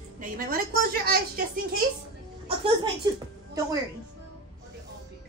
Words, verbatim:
Now you might want to close your eyes just in case. I'll close mine too. Don't worry.